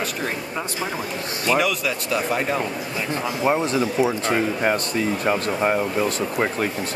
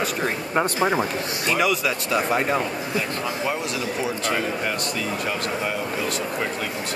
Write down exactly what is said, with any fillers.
Not a spider monkey. He Why? knows that stuff. I don't. Why was it important to pass the Jobs Ohio bill so quickly?